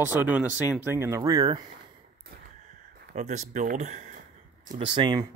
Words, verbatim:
Also doing the same thing in the rear of this build with the same